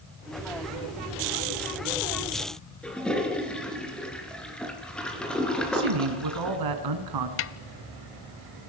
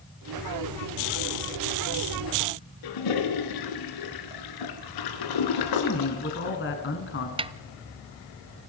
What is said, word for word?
See, with all that uncon...